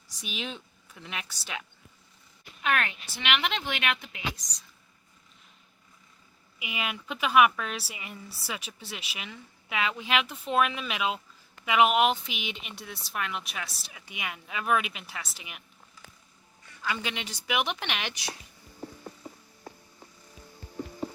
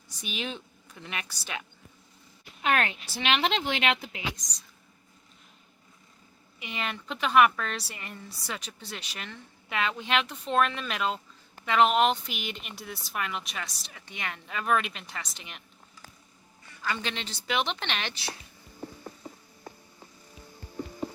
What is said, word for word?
see you for the next step. Alright, so now that I've laid out the base and put the hoppers in such a position that we have the four in the middle, that'll all feed into this final chest at the end. I've already been testing it. I'm going to just build up an edge.